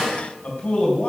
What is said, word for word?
a pool of water.